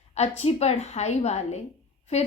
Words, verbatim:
अच्छी पढ़ाई वाले, फिर